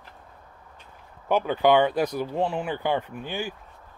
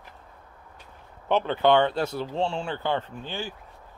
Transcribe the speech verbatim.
Popular car. This is a one owner car from new.